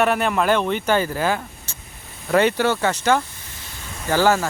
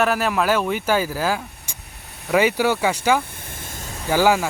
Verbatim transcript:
ಥರನೇ ಮಳೆ ಹುಯ್ತಾ ಇದ್ರೆ ರೈತರು ಕಷ್ಟ ಎಲ್ಲ